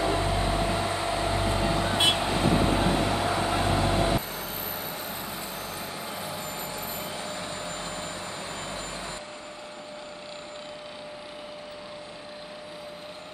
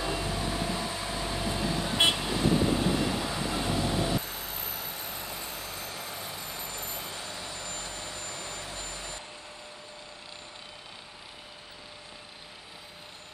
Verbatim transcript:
(no speech)